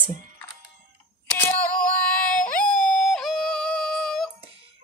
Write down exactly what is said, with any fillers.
kasih.